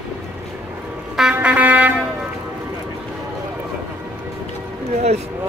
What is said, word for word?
Yes.